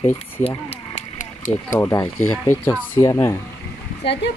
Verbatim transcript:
cái xe cái cầu đài chỉ là cái chọt xe nè